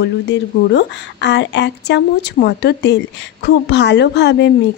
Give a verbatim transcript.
হলুদের গুঁড়ো আর এক চামচ মতো তেল খুব ভালোভাবে মিক্স